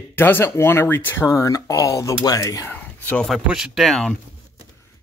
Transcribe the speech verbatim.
it doesn't want to return all the way. So if I push it down,